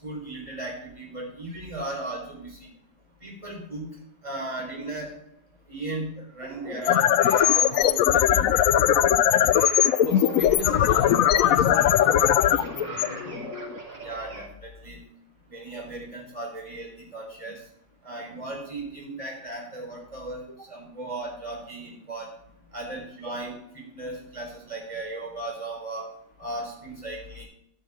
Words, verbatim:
school-related activity, but evening are also busy. People cook uh, dinner, and run errands, and work urgent work. Also, fitness is also also becoming important. Yeah, definitely. Many Americans are very healthy conscious. Uh, you all see gym packed after work hours. Some go out jogging in park. Others join fitness classes like uh, yoga, zumba, or spin cycling.